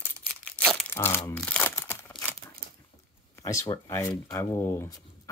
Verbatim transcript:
Um, I swear, I, I will,